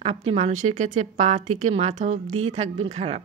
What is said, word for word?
আপনি মানুষের কাছে পা থেকে মাথা অবধি থাকবেন খারাপ।